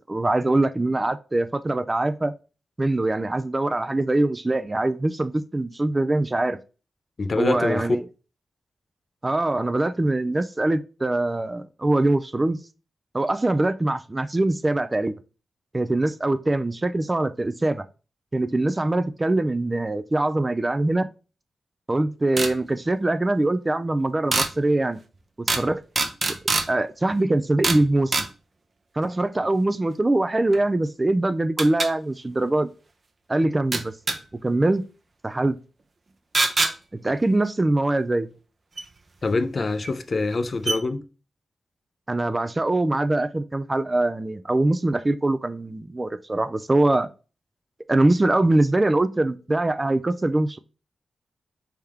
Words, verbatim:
وعايز اقول لك ان انا قعدت فتره بتعافى منه، يعني عايز ادور على حاجه زيه مش لاقي، عايز نفسي اتبسط البساط ده زي مش عارف. انت هو بدأت من يعني، فوق. اه انا بدات من الناس قالت آه هو جيم اوف ثرونز. هو اصلا بدات مع مع السيزون السابع تقريبا، كانت الناس او الثامن مش فاكر السابع ولا الت- السابع. كانت الناس عماله تتكلم ان في عظمه يا جدعان هنا. فقلت آه، ما كانش ليا في الاجنبي، قلت يا عم اما اجرب اخسر ايه يعني. واتفرجت. آه صاحبي كان سابقني بموسم، فانا اتفرجت على اول موسم قلت له هو حلو يعني بس ايه الضجه دي كلها يعني مش الدرجات. قال لي كمل بس، وكملت. سحلت. انت اكيد نفس المواضيع زي. طب انت شفت هاوس اوف دراجون؟ انا بعشقه ما عدا اخر كام حلقه يعني، او الموسم الاخير كله كان مقرف بصراحه. بس هو انا الموسم الاول بالنسبه لي انا قلت ده هيكسر جيم اوف ثرونز.